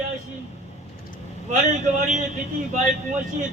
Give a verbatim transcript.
વર્ષ ગવાડીને ખેતી બાઈક પહોંચી